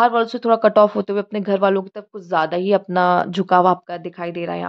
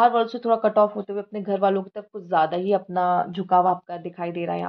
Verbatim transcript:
बाहर वालों से थोड़ा कट ऑफ होते हुए अपने घर वालों की तरफ कुछ ज़्यादा ही अपना झुकाव आपका दिखाई दे रहा है।